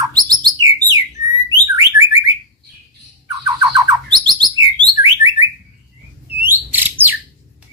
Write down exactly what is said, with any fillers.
(no speech)